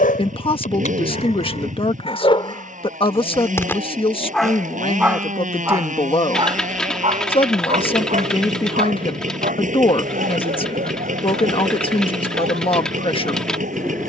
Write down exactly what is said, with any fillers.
impossible to distinguish in the darkness, but of a sudden Lucille's scream rang out above the din below. Suddenly something gave behind him, a door, as it seemed, broken off its hinges by the mob pressure.